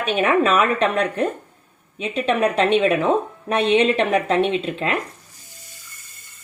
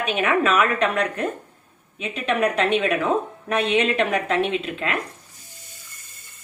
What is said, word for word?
பார்த்தீங்கன்னா நாலு டம்ளருக்கு எட்டு டம்ளர் தண்ணி விடணும். நான் ஏழு டம்ளர் தண்ணி விட்டுருக்கேன்.